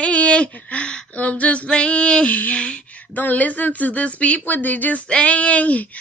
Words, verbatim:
I'm just saying. Don't listen to these people, they just saying.